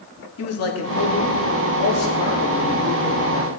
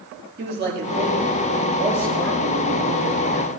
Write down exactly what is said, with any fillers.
He was like an all-star.